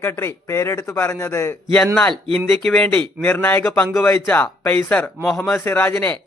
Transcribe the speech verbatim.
Secretary പേരെടുത്തു പറഞ്ഞത്. എന്നാൽ ഇന്ത്യക്ക് വേണ്ടി നിർണായക പങ്കുവഹിച്ച പേസർ മുഹമ്മദ് സിറാജിനെ